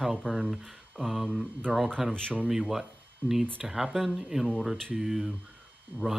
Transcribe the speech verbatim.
Halpern, um, they're all kind of showing me what needs to happen in order to run